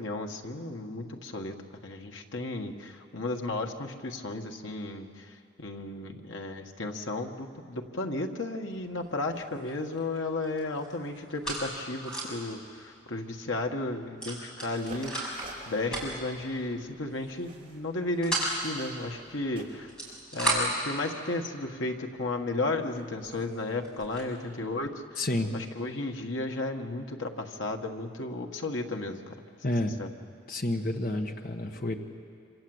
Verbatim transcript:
opinião, assim, muito obsoleto, cara. A gente tem uma das maiores constituições, assim, em é, extensão do, do planeta e, na prática mesmo, ela é altamente interpretativa para o judiciário identificar ali brechas onde simplesmente não deveriam existir, né? Eu acho que, é, por mais que tenha sido feito com a melhor das intenções na época, lá em oitenta e oito, sim, acho que hoje em dia já é muito ultrapassada, muito obsoleta mesmo, cara. É, sim, verdade, cara. Foi